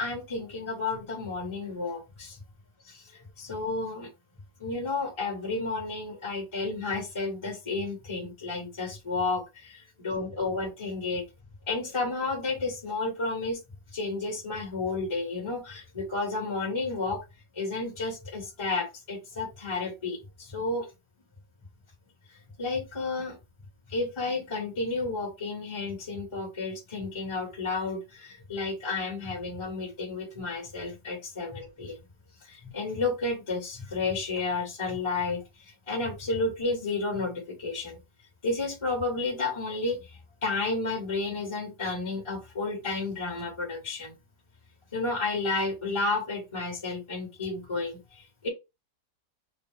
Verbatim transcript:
I'm thinking about the morning walks. So, you know, every morning I tell myself the same thing like just walk, don't overthink it. And somehow that small promise changes my whole day, you know, because a morning walk isn't just a steps, it's a therapy. So, like, uh, if I continue walking, hands in pockets, thinking out loud, like I am having a meeting with myself at seven p m. And look at this fresh air, sunlight, and absolutely zero notification. This is probably the only time my brain isn't turning a full time drama production. You know, I li- laugh at myself and keep going.